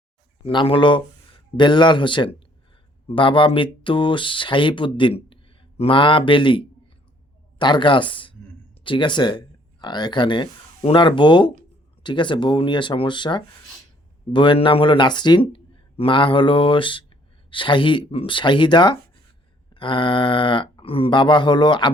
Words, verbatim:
নাম হলো বেল্লাল হোসেন, বাবা মৃত্যু সাহিবউদ্দিন, মা বেলি তার গাছ, ঠিক আছে। এখানে ওনার বউ, ঠিক আছে, বউ নিয়ে সমস্যা। বউয়ের নাম হলো নাসরিন, মা হলো শাহি শাহিদা, বাবা হলো